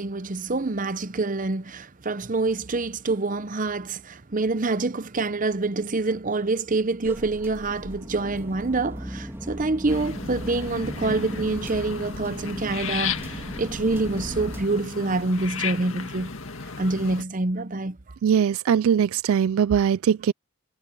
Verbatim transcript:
which is so magical, and from snowy streets to warm hearts. May the magic of Canada's winter season always stay with you, filling your heart with joy and wonder. So, thank you for being on the call with me and sharing your thoughts on Canada. It really was so beautiful having this journey with you. Until next time, bye bye. Yes, until next time. Bye bye. Take care.